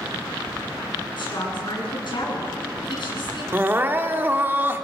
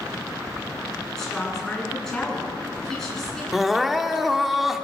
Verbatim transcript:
Strong Patel.